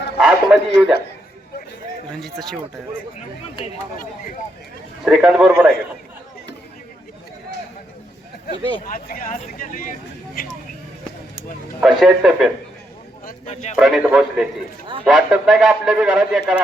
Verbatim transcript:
आतमध्ये येऊ द्या. रणजीतचा शेवट आहे. श्रीकांत बरोबर आहे का? कशी आहेत तब्येत प्रणित भोसलेची? वाटत नाही का आपल्या बी घरात एका